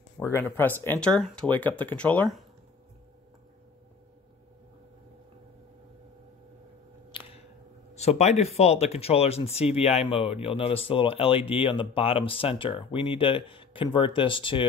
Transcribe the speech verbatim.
We're going to press enter to wake up the controller. So by default, the controller's in C V I mode. You'll notice the little L E D on the bottom center. We need to convert this to